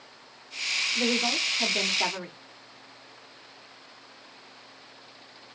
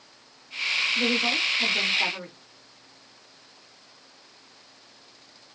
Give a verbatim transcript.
The results have been February.